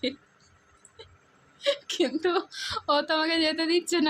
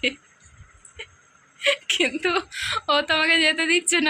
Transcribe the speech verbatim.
কিন্তু ও তোমাকে যেতে দিচ্ছে না।